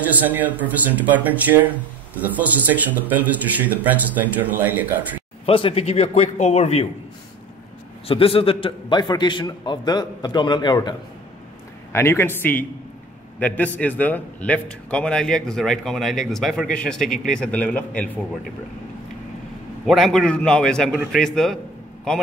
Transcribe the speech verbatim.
Sanya, Professor and Department Chair. This is the first dissection of the pelvis to show you the branches of the internal iliac artery. First, let me give you a quick overview. So this is the bifurcation of the abdominal aorta. And you can see that this is the left common iliac, this is the right common iliac. This bifurcation is taking place at the level of L four vertebra. What I'm going to do now is I'm going to trace the